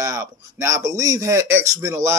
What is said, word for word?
album. Now, I believe had X been alive